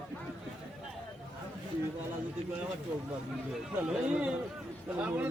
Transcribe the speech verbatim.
যদি আবার চোখ বাদ